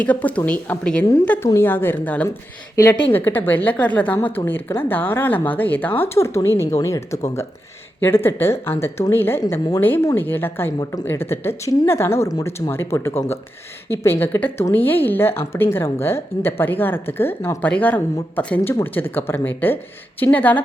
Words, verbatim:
சிகப்பு துணி, அப்படி எந்த துணியாக இருந்தாலும், இல்லாட்டி எங்கள் கிட்ட வெள்ளை கலரில் தாம்மா துணி இருக்குன்னா தாராளமாக ஏதாச்சும் ஒரு துணி நீங்கள் ஒன்று எடுத்துக்கோங்க. எடுத்துட்டு அந்த துணியில் இந்த மூணே மூணு ஏலக்காய் மட்டும் எடுத்துகிட்டு சின்னதான ஒரு முடிச்சு மாதிரி போட்டுக்கோங்க. இப்போ எங்ககிட்ட துணியே இல்லை அப்படிங்கிறவங்க இந்த பரிகாரத்துக்கு நம்ம பரிகாரம் மு செஞ்சு முடித்ததுக்கப்புறமேட்டு சின்னதான